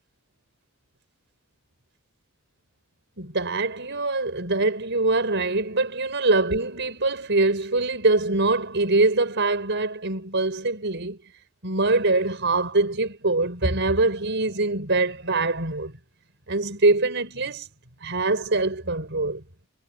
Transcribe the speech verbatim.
That you are that you are right, but you know, loving people fiercely does not erase the fact that impulsively murdered half the zip code whenever he is in bad bad mood. And Stephen at least has self control.